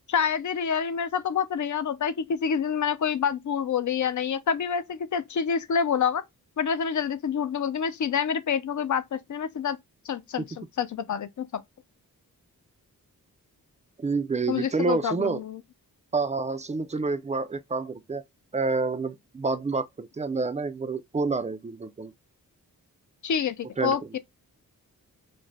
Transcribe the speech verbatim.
शायद ही रेयर ही, मेरे साथ तो बहुत रेयर होता है कि किसी किसी दिन मैंने कोई बात झूठ बोली या नहीं, है कभी वैसे किसी अच्छी चीज के लिए बोला होगा। बट वैसे मैं जल्दी से झूठ नहीं बोलती, मैं सीधा है, मेरे पेट में कोई बात पचती है मैं सीधा सच सच सच, सच बता देती हूँ सबको। ठीक है तो जी, मुझे इससे चलो कोई सुनो। प्रॉब्लम नहीं है। हाँ हाँ हाँ, सुनो चलो, एक बार एक काम करते हैं, अ, मतलब बाद में बात करते हैं, मैं ना एक बार कॉल आ रहा है, एक मिनट, ठीक है ठीक है, अटेंड करो। ओके।